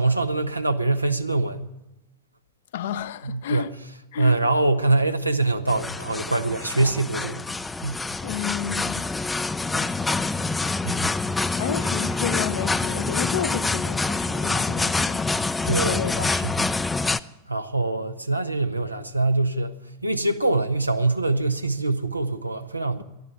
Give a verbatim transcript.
网上都能看到别人分析论文啊，对，嗯，然后我看他，哎，他分析很有道理，然后就关注了学习。然后其他其实也没有啥，其他就是因为其实够了，因为小红书的这个信息就足够足够了，非常多。